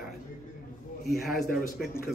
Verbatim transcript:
He has that respect because